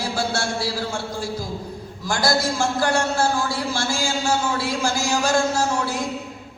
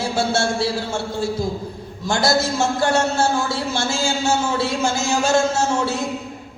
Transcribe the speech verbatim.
ಬಂದಾಗ ದೇವರ ಮರೆತು ಹೋಯ್ತು. ಮಡದಿ ಮಕ್ಕಳನ್ನ ನೋಡಿ, ಮನೆಯನ್ನ ನೋಡಿ, ಮನೆಯವರನ್ನ ನೋಡಿ